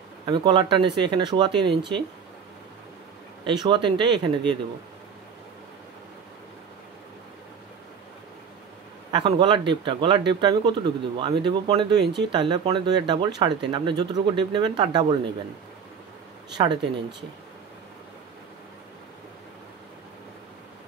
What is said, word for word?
আমি কলারটা নিয়েছি এখানে সোয়া তিন ইঞ্চি, এই সোয়া তিনটাই এখানে দিয়ে দেব। এখন গলার ডিপটা, গলার ডিপটা আমি কতটুকু দেবো? আমি দেবো পনেরো দুই ইঞ্চি, তাহলে পনেরো দুইয়ের ডাবল সাড়ে তিন। আপনি যতটুকু ডিপ নেবেন তার ডাবল নেবেন, সাড়ে তিন ইঞ্চি।